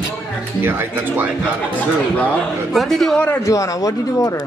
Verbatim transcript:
Yeah, I, that's why I got it. Rob? What did you order, Joanna? What did you order?